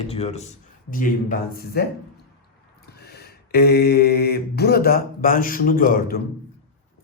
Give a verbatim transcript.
ediyoruz diyeyim ben size. Ee, burada ben şunu gördüm.